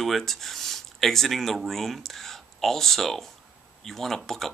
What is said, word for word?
it, exiting the room. Also, you want to book a